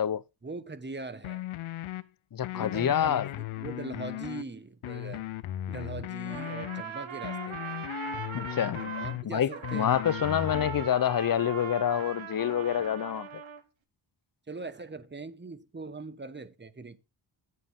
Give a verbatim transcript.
वो वो खजियार है। अच्छा वो खजियार। वो डलहौजी डलहौजी और चंबा के रास्ते में। अच्छा भाई वहाँ पे सुना मैंने कि ज्यादा हरियाली वगैरह और झील वगैरह ज्यादा वहाँ पे। चलो ऐसा करते हैं कि इसको हम कर देते हैं फिर एक